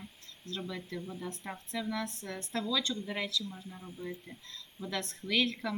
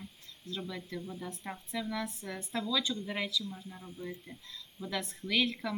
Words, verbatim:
зробити водостав. Це в нас ставочок, до речі, можна робити, вода з хвильками.